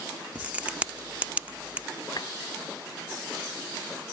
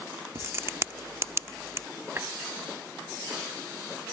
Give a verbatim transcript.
(no speech)